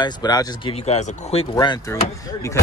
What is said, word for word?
But I'll just give you guys a quick run through because